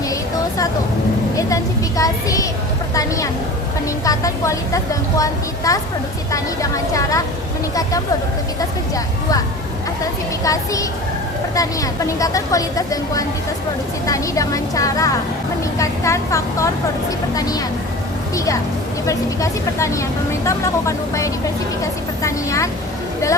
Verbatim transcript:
Yaitu satu, intensifikasi pertanian, peningkatan kualitas dan kuantitas produksi tani dengan cara meningkatkan produktivitas kerja. Dua, intensifikasi pertanian, peningkatan kualitas dan kuantitas produksi tani dengan cara meningkatkan faktor produksi pertanian. Tiga, diversifikasi pertanian, pemerintah melakukan upaya diversifikasi pertanian